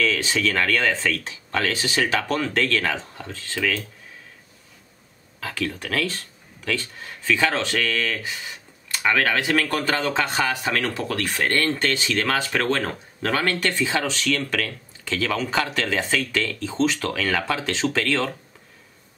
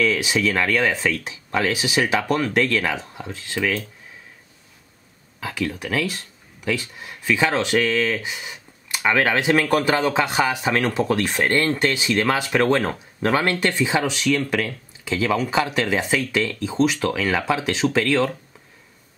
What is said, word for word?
eh, se llenaría de aceite, ¿vale? Ese es el tapón de llenado. A ver si se ve. Aquí lo tenéis, ¿veis? Fijaros, eh, a ver, a veces me he encontrado cajas también un poco diferentes y demás, pero bueno, normalmente fijaros siempre que lleva un cárter de aceite y justo en la parte superior